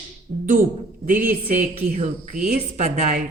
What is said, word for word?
Дуб. Дивіться, які гілки спадають